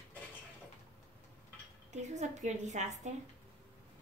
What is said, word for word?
This was a pure disaster.